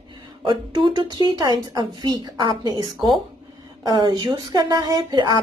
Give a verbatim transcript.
और to to three times a week आपने इसको यूज करना है। फिर आप